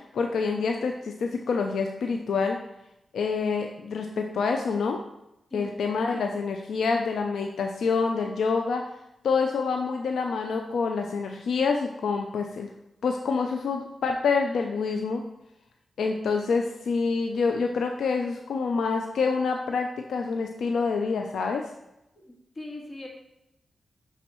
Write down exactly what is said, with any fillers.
porque hoy en día hasta existe psicología espiritual eh, respecto a eso, ¿no? El tema de las energías, de la meditación, del yoga, todo eso va muy de la mano con las energías y con, pues, el- pues como eso es parte del, del budismo. Entonces, sí, yo, yo creo que eso es como más que una práctica, es un estilo de vida, ¿sabes? Sí, sí,